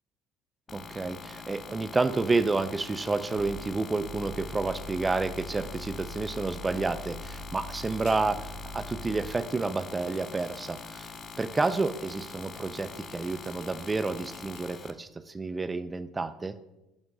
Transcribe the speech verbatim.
Okay. E ogni tanto vedo anche sui social o in T V qualcuno che prova a spiegare che certe citazioni sono sbagliate, ma sembra a tutti gli effetti una battaglia persa. Per caso esistono progetti che aiutano davvero a distinguere tra citazioni vere e inventate?